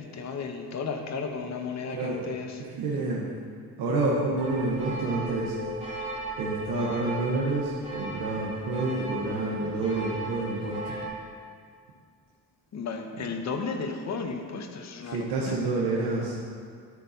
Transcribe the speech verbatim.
El tema del dólar, claro, con una moneda que Claro, es antes... que ahora bajó un poco el impuesto, antes eh, estaba caro en dólares, comprabas juegos y te cobraban el doble del juego en impuestos. Vale, el doble del juego en impuestos, es una Sí, casi locura. el doble, era más.